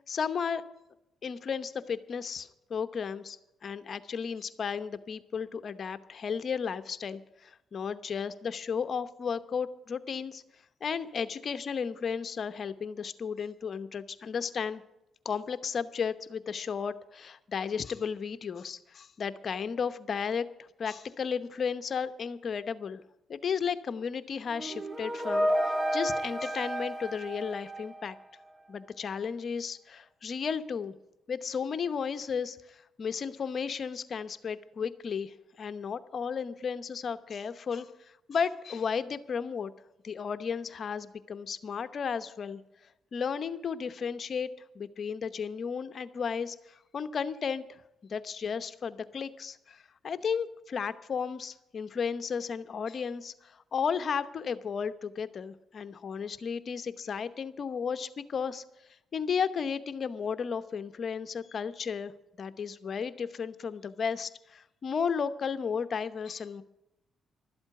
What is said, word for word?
Some are influence the fitness programs and actually inspiring the people to adapt healthier lifestyle, not just the show of workout routines. And educational influence are helping the student to under- understand complex subjects with the short digestible videos. That kind of direct practical influence are incredible. It is like community has shifted from just entertainment to the real life impact. But the challenge is real too. With so many voices, misinformations can spread quickly, and not all influencers are careful. But why they promote, the audience has become smarter as well, learning to differentiate between the genuine advice on content that's just for the clicks. I think platforms, influencers, and audience all have to evolve together. And honestly, it is exciting to watch because India creating a model of influencer culture that is very different from the West, more local, more diverse, and